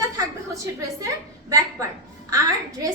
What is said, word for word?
থাকবে হচ্ছে ড্রেসের ব্যাক পার্ট। আর ড্রেস